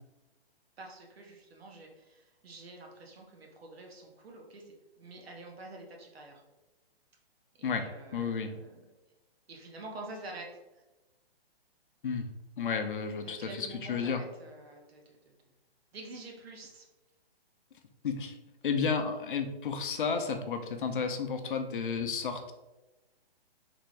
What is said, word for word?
Parce que justement j'ai j'ai l'impression que mes progrès sont cool, OK, c'est mais allez, on passe à l'étape supérieure et Ouais, oui, oui, oui. heu et finalement quand ça s'arrête Mmh. Ouais, bah, je vois de tout à fait quel ce que tu moment veux dire. j'arrête, heu, de de de de d'exiger plus? Eh bien et pour ça, ça pourrait peut-être intéressant pour toi de sort